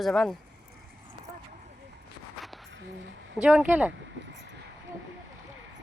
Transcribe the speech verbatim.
जबान जेवण केलं